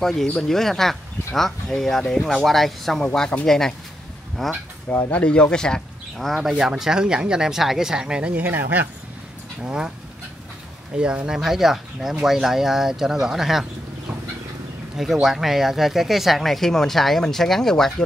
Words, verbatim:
có gì bên dưới hết ha. Đó thì điện là qua đây xong rồi qua cọng dây này đó, rồi nó đi vô cái sạc đó. Bây giờ mình sẽ hướng dẫn cho anh em xài cái sạc này nó như thế nào ha. Đó bây giờ anh em thấy chưa, để em quay lại cho nó rõ nè ha. Thì cái quạt này cái cái, cái sạc này khi mà mình xài mình sẽ gắn cái quạt vô